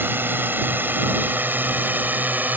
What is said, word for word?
(no speech)